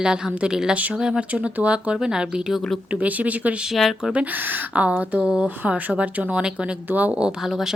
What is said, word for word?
আলহামদুলিল্লাহ সবাই আমার জন্য দোয়া করবেন আর ভিডিওগুলো একটু বেশি বেশি করে শেয়ার করবেন। তো সবার জন্য অনেক অনেক দোয়া ও ভালোবাসা